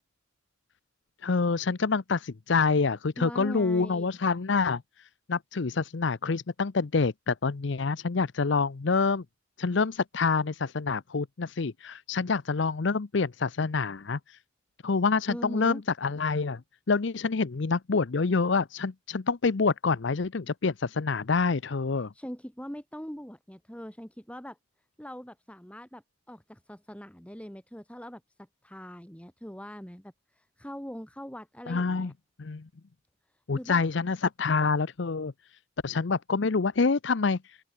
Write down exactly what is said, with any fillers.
เธอฉันกำลังตัดสินใจอ่ะคือเธอว่าไงก็รู้เนาะว่าฉันน่ะนับถือศาสนาคริสต์มาตั้งแต่เด็กแต่ตอนเนี้ยฉันอยากจะลองเริ่มฉันเริ่มศรัทธาในศาสนาพุทธนะสิฉันอยากจะลองเริ่มเปลี่ยนศาสนาเธอว่าฉันต้องเริ่อือหือมจากอะไรอ่ะแล้วนี่ฉันเห็นมีนักบวชเยอะๆอ่ะฉันฉันต้องไปบวชก่อนไหมฉันถึงจะเปลี่ยนศาสนาได้เธอฉันคิดว่าไม่ต้องบวชเนี่ยเธอฉันคิดว่าแบบเราแบบสามารถแบบออกจากศาสนาได้เลยไหมเธอถ้าเราแบบศรัทธาอย่างเงี้ยเธอว่าไหมแบบเข้าวงเข้าวัดอะไรใช่อย่างเงี้ยอืม หูใจหรือแบบฉันน่ะศรัทธาแล้วเธอแต่ฉันแบบก็ไม่รู้ว่าเอ๊ะทำไม